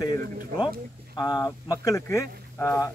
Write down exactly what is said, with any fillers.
இருக்கின்றோம். மக்களுக்கு